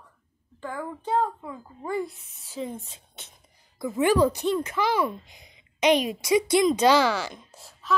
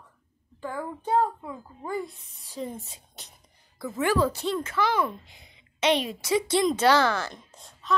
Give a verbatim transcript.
Bow down for Grayson's Gorilla King Kong, and you took him down.